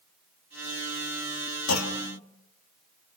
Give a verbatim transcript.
(no speech)